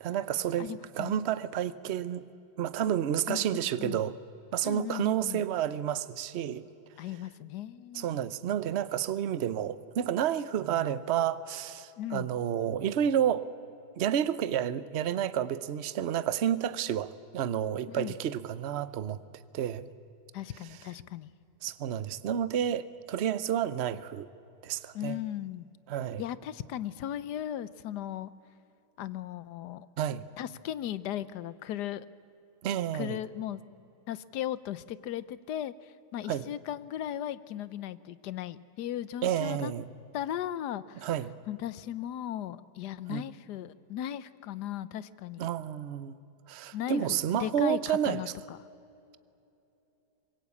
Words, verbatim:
だなんかそれありますね。頑張ればいけん、まあ多分難しいんでしょうけど、まあその可うんうん能性うん。はありますし、ありますね。そうなんです。なのでなんかそういう意味でも、なんかナイフがあれば、あうん。の、いろいろやれるかや、やれないかは別にしても、なんか選択肢は、あの、いっぱいでうん。きるかなと思ってて、確かに確かに。そうなんです。なので、とりあえずはナイフですかうね。ん。いや、はい。確かにそういう、その、あのはい。助けに誰かが来る、え来る、え、もう、助けようとしてくれてて、まあ、一週はい。間ぐらいは生き延びないといけないっていう状え況だったえ、ら、はい。私も、いや、ナイうん。フ、ナイフかな、確かに。ああ。でナイフ、もスマでかいホじゃないですか。刀とか。